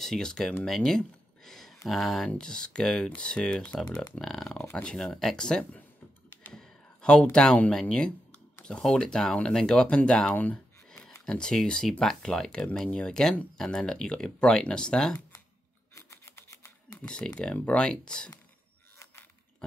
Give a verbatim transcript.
So you just go menu and just go to, let's have a look now, actually no, exit. Hold down menu, so hold it down and then go up and down until you see backlight. Go menu again, and then look, you got your brightness there. You see it going bright.